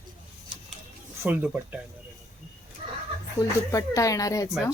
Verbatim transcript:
फुल दुपट्टा येणार आहे. फुल दुपट्टा येणार ह्याचा.